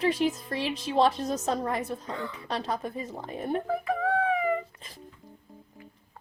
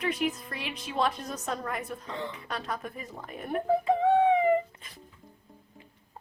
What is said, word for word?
After she's freed, she watches a sunrise with Hunk on top of his lion. Oh my god!